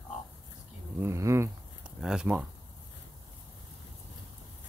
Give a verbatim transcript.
Oh, excuse me. Mm-hmm. That's mine.